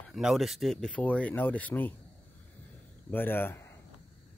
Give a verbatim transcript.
noticed it before it noticed me. But uh